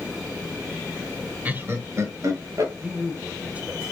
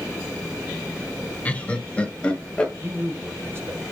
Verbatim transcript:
You knew what to expect.